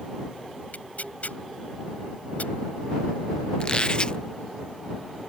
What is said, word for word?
(no speech)